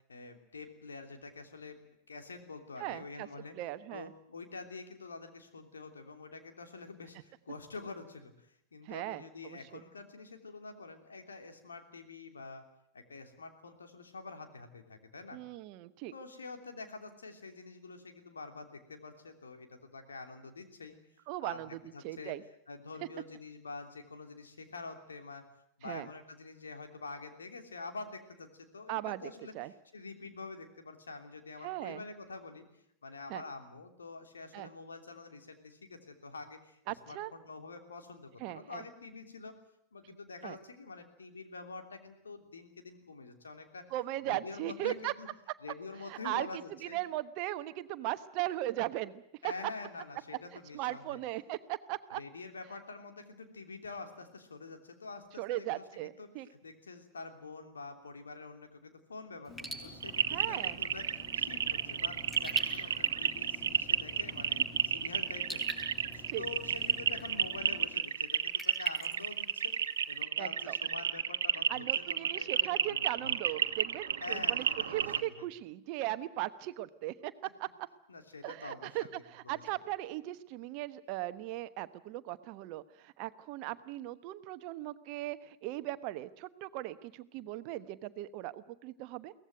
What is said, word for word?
Tape player যেটাকে আসলে cassette বলতো আগে হ্যাঁ, ওই ক্যাসেট আমলে। প্লেয়ার, তো হ্যাঁ। ওইটা দিয়ে কিন্তু তাদেরকে শুনতে হতো এবং ওইটা কিন্তু আসলে বেশ কষ্টকরও ছিল। কিন্তু আপনি হ্যাঁ, যদি অবশ্যই। এখনকার জিনিসের তুলনা করেন, একটা স্মার্ট টিভি বা একটা স্মার্টফোন তো আসলে সবার হাতে, হাতেই থাকে, তাই না? হুম, ঠিক। তো সে অর্থে দেখা যাচ্ছে সেই জিনিসগুলো সে কিন্তু বারবার দেখতে পারছে। তো এটা তো তাকে আনন্দ দিচ্ছেই। খুব আবার আনন্দ দেখা দিচ্ছে যাচ্ছে এটাই। আ ধর্মীয় জিনিস বা যেকোনো জিনিস শেখার অর্থে মা বা হ্যাঁ, এমন একটা জিনিস যে হয়তোবা আগে দেখেছে আবার দেখতে চাচ্ছে। তো আবার এটাতে দেখতে আসলে চায়। সে রিপিট ভাবে দেখতে পারছে। আমি যদি আমার হ্যাঁ, পরিবারের কথা বলি, মানে হ্যাঁ, আমার আম্মু তো সে আসলে হ্যাঁ। মোবাইল চালানো রিসেন্টলি শিখেছে। তো আগে আচ্ছা। স্মার্টফোনটা ওভাবে পছন্দ করত হ্যাঁ, না। তো হ্যাঁ, আগে টিভি ছিল বা কিন্তু দেখা হ্যাঁ। যাচ্ছে কি মানে টিভির ব্যবহারটা কিন্তু দিনকে দিন কমে যাচ্ছে। অনেকটা কমে রেডিওর যাচ্ছে। মতোই কিন্তু রেডিওর মতোই আর বলা যাচ্ছে। কিছুদিনের মধ্যে উনি কিন্তু মাস্টার হয়ে যাবেন। হ্যাঁ, না, না সেটা তো নিঃসন্দেহে। স্মার্টফোনে রেডিওর ব্যাপারটার মধ্যে কিন্তু টিভিটাও আস্তে, আস্তে সরে যাচ্ছে। তো আস্তে, আস্তে সরে এই বয়সে যাচ্ছে। কিন্তু ঠিক। দেখছে যে তার বোন বা পরিবারের অন্য কেউ কিন্তু ফোন ব্যবহার করছে। তো সে কিন্তু হ্যাঁ, ওটার দিকে শিফট হচ্ছে বা দেখা যাচ্ছে অনেকটা টিভি সি সে দেখে মানে সিরিয়াল টাইপের। তো ঠিক। সে কিন্তু এটা এখন মোবাইলে বসে দেখছে। এটা কিন্তু তাকে আনন্দও দিচ্ছে এবং তার যে একদম। সময়ের ব্যাপারটা বা আর নতুন ধৈর্যের জিনিস ব্যাপারটা শেখার যে একটা আনন্দ, দেখবেন চ হ্যাঁ, মানে চোখে মুখে খুশি যে আমি পারছি করতে। না সেটা তো অবশ্যই ঠিক আচ্ছা বলেছেন। আপনার এই যে স্ট্রিমিং এর আ নিয়ে এতগুলো কথা হলো। এখন আপনি নতুন প্রজন্মকে এই ব্যাপারে ছোট্ট করে কিছু কি বলবেন যেটাতে ওরা উপকৃত হবে?